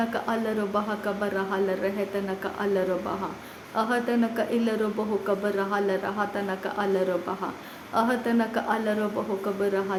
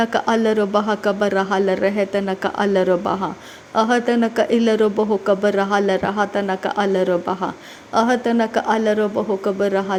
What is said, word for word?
ka alarobaha kabarahala rehetanaka alarobaha ahatanaka ilarobaho kabarahala rahatanaka alarobaha ahatanaka alarobaho kabarahala